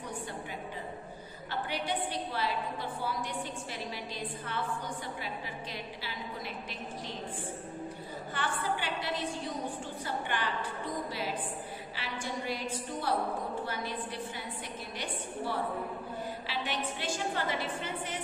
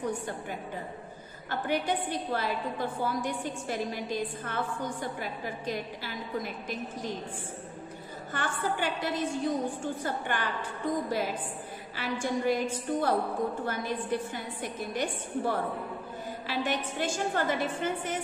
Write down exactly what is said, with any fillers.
full subtractor. Apparatus required to perform this experiment is half full subtractor kit and connecting leads. Half subtractor is used to subtract two bits and generates two output. One is difference, second is borrow. And the expression for the difference is